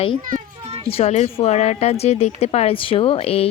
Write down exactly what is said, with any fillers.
জলের ফোয়ারাটা যে দেখতে পারছো, এই